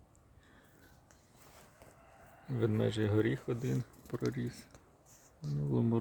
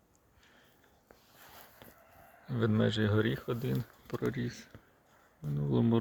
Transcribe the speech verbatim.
Ведмежий горіх один проріс в минулому